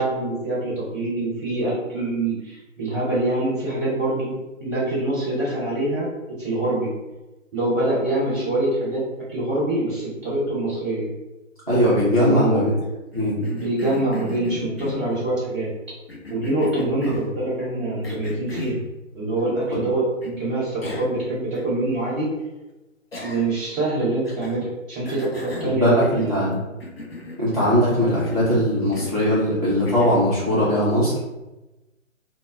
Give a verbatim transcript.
وفي أكل تقليدي وفي أكل بالهبل يعني، وفي حاجات برضو الأكل المصري دخل عليها في الغربي، لو بدأ يعمل شوية حاجات أكل غربي بس بطريقته المصرية. ايوه بيتجمع ما بين. مم. بيجمع ما بين، مش مقتصر على شوية حاجات. ودي نقطة مهمة خد بالك احنا متميزين فيها، اللي هو الأكل دوت جميع الثقافات بتحب تاكل منه عادي، ومش سهل اللي انت تعملها عشان في ثقافات خد تانية بالك بتحب. انت انت عندك من الاكلات المصريه اللي اللي طبعا مشهوره بيها مصر،